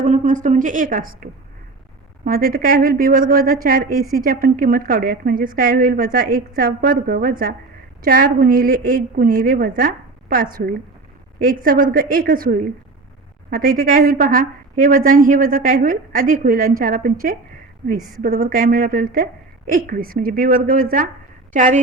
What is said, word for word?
गुणक नसतो म्हणजे एक असतो. मग आता इथे काय होईल, बी वर्ग वजा चार ए सीची आपण किंमत काढूयात. म्हणजेच काय होईल, वजा एकचा वर्ग वजा चार गुणिले एक गुणिले वजा पाच होईल. एकचा वर्ग एकच होईल. आता इथे काय होईल पहा, हे वजा आणि हे वजा काय होईल, अधिक होईल. आणि चार पंचे वीस बरोबर काय मिळेल आपल्याला, तर एकवीस. म्हणजे बी वर्ग वजा चार